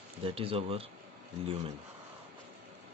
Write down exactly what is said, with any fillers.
That is our lumen.